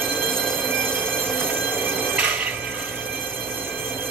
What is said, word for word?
(no speech)